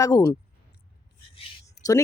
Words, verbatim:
আগুন